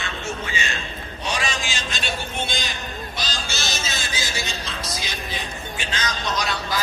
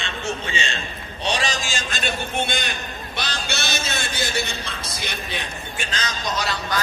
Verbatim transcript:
Pokoknya orang yang ada hubungan bangganya dia dengan maksiatnya. Kenapa orang